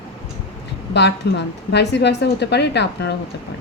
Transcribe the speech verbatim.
Birth month, vice versa হতে পারে, এটা আপনারও হতে পারে।